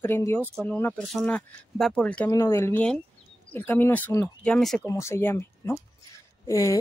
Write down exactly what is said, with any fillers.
cree en Dios, cuando una persona va por el camino del bien, el camino es uno, llámese como se llame, ¿no? Eh,